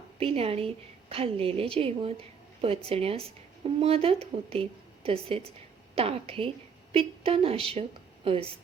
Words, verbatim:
पिल्याने खाल्लेले जेवण पचण्यास मदत होते. तसेच ताक हे पित्तनाशक असते.